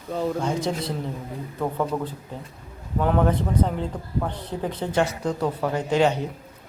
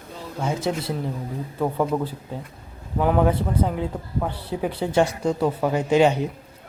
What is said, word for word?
बाहेरच्या दिशेने निघाली. तोफा बघू शकताय. मला मगाशी पण सांगितलं तर पाचशेपेक्षा जास्त तोफा काहीतरी आहे.